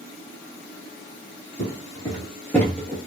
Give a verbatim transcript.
(no speech)